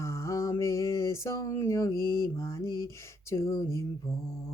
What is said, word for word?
아멘. 성령 임하니 주님 보